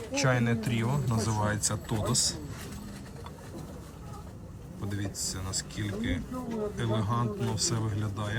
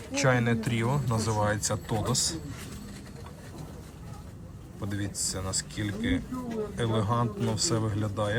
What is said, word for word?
Чайне тріо, називається Тодос. Подивіться, наскільки елегантно все виглядає.